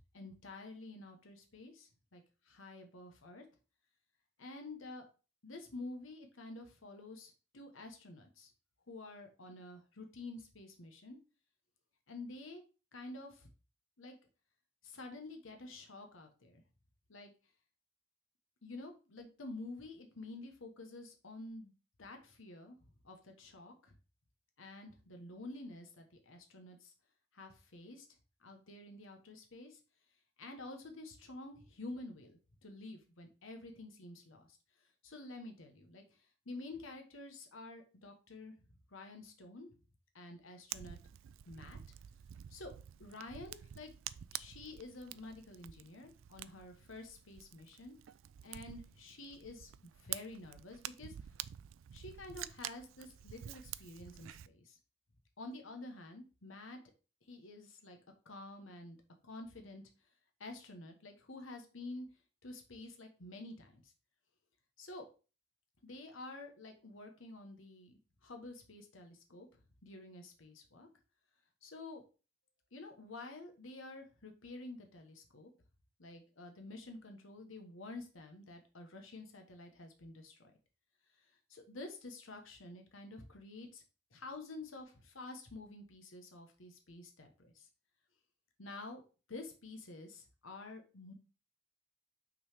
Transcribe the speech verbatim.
entirely in outer space, like high above Earth. And uh, this movie, it kind of follows two astronauts who are on a routine space mission, and they kind of like suddenly get a shock out there. Like, you know, like the movie, it mainly focuses on that fear of that shock and the loneliness that the astronauts have faced out there in the outer space, and also the strong human will to live when everything seems lost. So let me tell you, like the main characters are Doctor Ryan Stone and astronaut Matt. So Ryan, like she is a medical engineer on her first space mission, and she is very nervous because she kind of has this little experience in space. On the other hand, Matt, he is like a calm and a confident astronaut, like who has been to space like many times. So they are like working on the Hubble Space Telescope during a spacewalk. So, you know, while they are repairing the telescope, like uh, the mission control, they warns them that a Russian satellite has been destroyed. So this destruction, it kind of creates thousands of fast moving pieces of the space debris. Now, these pieces are